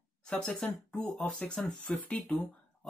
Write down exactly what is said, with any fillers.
Subsection two of section fifty-two